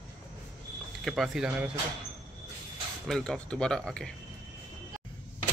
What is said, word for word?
के पास ही जाना है वैसे तो। मिलता हूँ दोबारा आके।